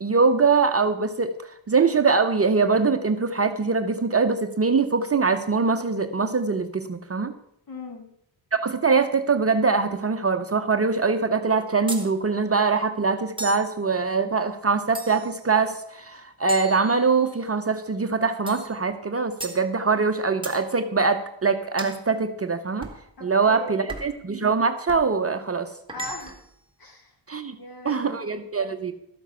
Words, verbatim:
يوجا او بس، زي مش يوجا قوي، هي برضه بتimprove حاجات كتيره في جسمك قوي، بس it's mainly focusing على small muscles muscles اللي في جسمك، فاهمه؟ امم. لو بصيتي عليها في تيك توك بجد هتفهمي الحوار، بس هو حوار روش قوي. فجاه طلع ترند وكل الناس بقى رايحه بيلاتيس كلاس، و خمس آلاف بيلاتيس كلاس اتعملوا في خمسة آلاف استوديو فتح في مصر وحاجات كده، بس بجد حوار روش قوي. بقت like بقت like anesthetic كده، فاهمه؟ اللي هو بيلاتيس بيشربوا ماتشا وخلاص. اه. يا بجد لذيذ.